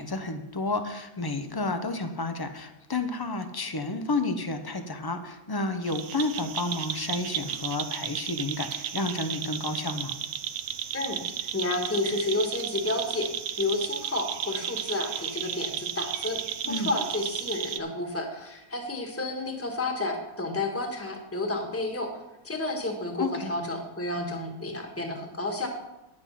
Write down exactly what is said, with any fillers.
子很多，每一个都想发展，但怕全放进去太杂。那有办法帮忙筛选和排序灵感，让整体更高效吗？嗯，你啊可以试试优先级标记，比如星号或数字啊，给这个点子打分，突出啊最吸引人的部分。还可以分立刻发展、等待观察、留档备用，阶段性回顾和 OK，调整，会让整理啊变得很高效。